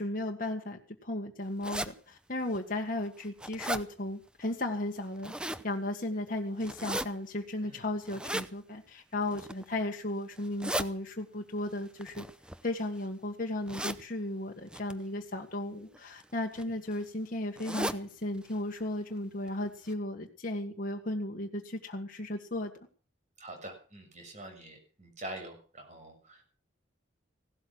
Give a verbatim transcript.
是没有办法去碰我家猫的。但是我家还有一只鸡，是我从很小很小的养到现在，它已经会下蛋了，其实真的超级有成就感。然后我觉得它也是我生命中为数不多的，就是非常阳光、非常能够治愈我的这样的一个小动物。那真的就是今天也非常感谢你听我说了这么多，然后给予我的建议，我也会努力的去尝试着做的。好的，嗯，也希望你你加油，然后